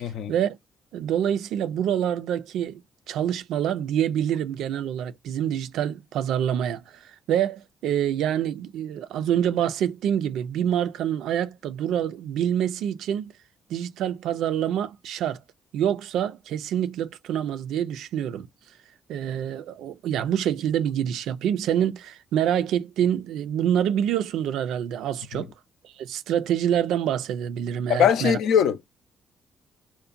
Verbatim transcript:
Hı hı. Ve dolayısıyla buralardaki çalışmalar diyebilirim genel olarak bizim dijital pazarlamaya. Ve e, yani e, az önce bahsettiğim gibi bir markanın ayakta durabilmesi için dijital pazarlama şart. Yoksa kesinlikle tutunamaz diye düşünüyorum. Ee, o- ya bu şekilde bir giriş yapayım. Senin merak ettiğin e, bunları biliyorsundur herhalde az çok. E, Stratejilerden bahsedebilirim Ya ben eğer şeyi merak. biliyorum.